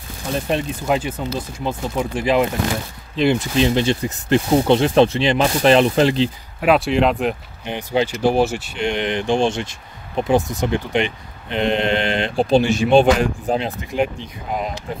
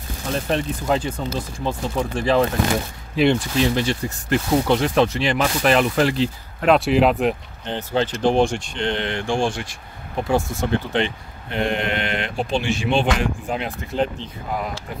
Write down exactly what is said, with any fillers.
ale felgi, słuchajcie, są dosyć mocno pordzewiałe, także nie wiem, czy klient będzie tych, z tych kół korzystał, czy nie. Ma tutaj alufelgi, raczej radzę, e, słuchajcie, dołożyć, e, dołożyć po prostu sobie tutaj e, opony zimowe zamiast tych letnich, a te